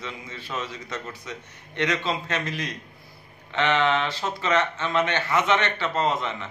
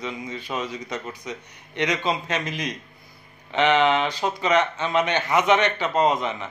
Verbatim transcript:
সহযোগিতা করছে, এরকম ফ্যামিলি শতকরা মানে হাজারে একটা পাওয়া যায় না।